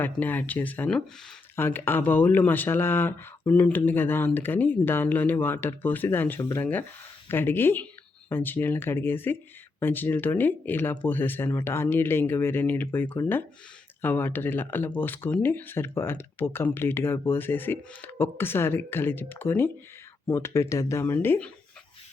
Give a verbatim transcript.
వాటిని యాడ్ చేశాను. ఆ బౌల్లో మసాలా ఉండుంటుంది కదా, అందుకని దానిలోనే వాటర్ పోసి దాన్ని శుభ్రంగా కడిగి మంచినీళ్ళని కడిగేసి మంచినీళ్ళతో ఇలా పోసేసాను అనమాట. ఆ నీళ్ళే ఇంకా వేరే నీళ్ళు పోయకుండా ఆ వాటర్ ఇలా అలా పోసుకొని సరిపో కంప్లీట్గా పోసేసి ఒక్కసారి కలిపి తిప్పుకొని మూత పెట్టేద్దామండి.